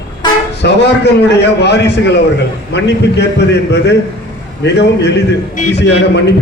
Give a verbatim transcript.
சவார்களுடைய வாரிசுகள் அவர்கள் மன்னிப்பு கேட்பது என்பது மிகவும் எளிது, ஈஸியாக மன்னிப்பு